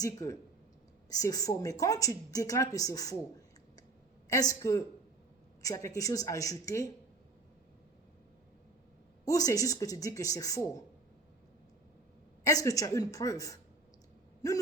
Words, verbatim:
dis que c'est faux. Mais quand tu déclares que c'est faux, est-ce que tu as quelque chose à ajouter? Ou c'est juste que tu dis que c'est faux? Est-ce que tu as une preuve?